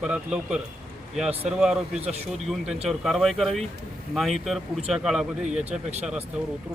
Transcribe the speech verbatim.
लवकरात लवकर या सर्व आरोपीचा शोध घेऊन त्यांच्यावर कारवाई करावी, नाहीतर पुढच्या काळामध्ये याच्यापेक्षा रस्त्यावर उतरू